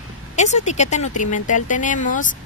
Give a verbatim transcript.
En su etiqueta nutrimental tenemos